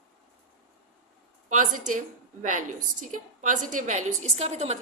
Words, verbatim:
positive values, ठीक है, positive values, इसका भी तो मतलब